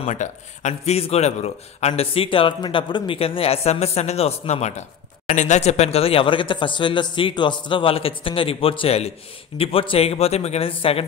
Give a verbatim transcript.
అనమాట. And fee కూడా ఎవరు. అండ్ సీట్ అలాట్మెంట్ అప్పుడు మీకు అనేది ఎస్ఎంఎస్ అనేది వస్తుంది అన్నమాట. అండ్ ఇందాక చెప్పాను కదా, ఎవరికైతే ఫస్ట్ ఫేజ్లో సీట్ వస్తుందో వాళ్ళు ఖచ్చితంగా రిపోర్ట్ చేయాలి. రిపోర్ట్ చేయకపోతే మీకు అనేది సెకండ్